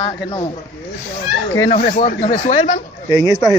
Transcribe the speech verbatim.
Que no, que nos resuelvan en esta gestión.